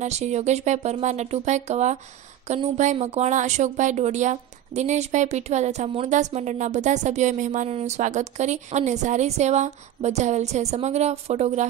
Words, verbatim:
શ્રી યોગેશભાઈ પરમાર, નટુભાઈ કવા, કનુભાઈ મકવાણા, અશોકભાઈ ડોડિયા, દિનેશભાઈ પીઠવા તથા મૂળદાસ મંડળના બધા સભ્યોએ મહેમાનોનું સ્વાગત કરી અને સારી સેવા બજાવેલ છે. સમગ્ર ફોટોગ્રાફ